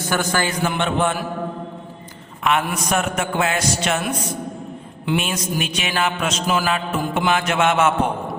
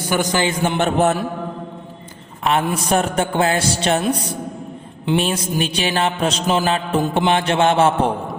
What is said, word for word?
Exercise number one. Answer the questions means નીચેના પ્રશ્નોના ટૂંકમાં જવાબ આપો.